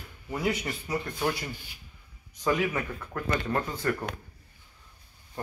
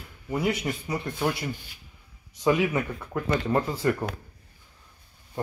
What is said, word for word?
внешне смотрится очень солидно, как какой-то, знаете, мотоцикл.